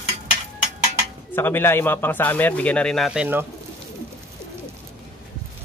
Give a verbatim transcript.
Sa kabila, yung mga pang summer, bigyan na rin natin, no?